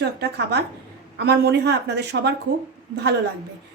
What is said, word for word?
একটা খাবার আমার মনে হয় আপনাদের সবার খুব ভালো লাগবে।